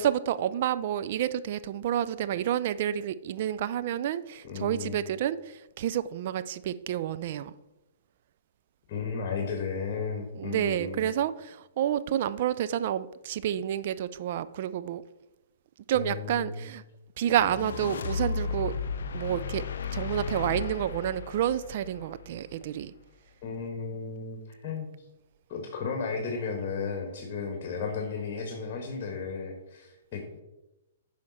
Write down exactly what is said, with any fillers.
벌써부터 엄마 뭐 이래도 돼, 돈 벌어도 돼 막 이런 애들이 있는가 하면은 저희 집 음, 애들은 계속 엄마가 집에 있길 원해요. 음, 아이들은, 네, 음, 그래서 어, 돈 안 벌어도 되잖아. 어, 집에 있는 게 더 좋아. 그리고 뭐 좀 약간 음, 비가 안 와도 우산 들고 뭐 이렇게 정문 앞에 와 있는 걸 원하는 그런 스타일인 것 같아요, 애들이. 음, 그- 그런 아이들이면은 지금 이렇게 내담자님이 해주는 헌신들을